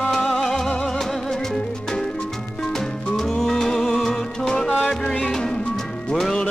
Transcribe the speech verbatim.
Who tore our dream world